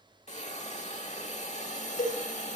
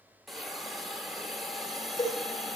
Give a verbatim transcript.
(no speech)